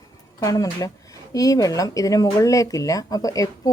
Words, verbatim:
കാണുന്നുണ്ടല്ലോ, ഈ വെള്ളം ഇതിന് മുകളിലേക്കില്ല. അപ്പോൾ എപ്പോൾ